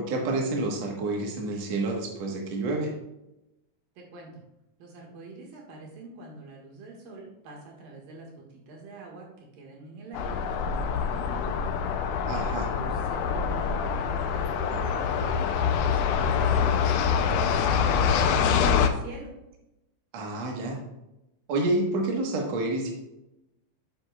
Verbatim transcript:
¿Por qué aparecen los arcoíris en el cielo después de que llueve? Te cuento, los arcoíris aparecen cuando la luz del sol pasa a través de las gotitas de agua que quedan en el aire y forman un arco iris. Ajá. Su centro es rojo y el resto es azul claro, mostrando el color del cielo. Ah, ya. Oye, ¿y por qué los arcoíris